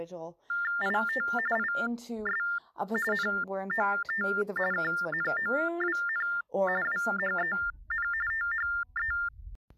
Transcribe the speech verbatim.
individual, enough to put them into a position where in fact maybe the remains wouldn't get ruined or something wouldn't